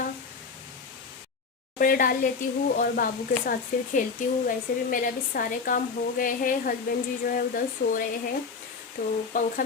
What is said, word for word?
कपड़े डाल लेती हूँ और बाबू के साथ फिर खेलती हूँ। वैसे भी मेरे अभी सारे काम हो गए हैं। हस्बैंड जी जो है उधर सो रहे हैं, तो पंखा